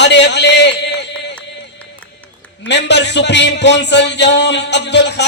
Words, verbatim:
हमारे अगले member supreme council जाम अब्दुल